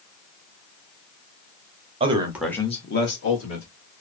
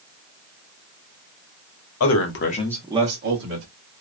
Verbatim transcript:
Other impressions less ultimate.